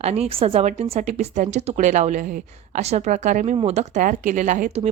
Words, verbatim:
आणि सजावटींसाठी पिस्त्यांचे तुकडे लावले आहे. अशा प्रकारे मी मोदक तयार केलेला आहे. तुम्ही